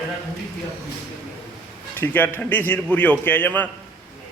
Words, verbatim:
ठीक है, ठंडी सील पूरी ओके है जमा।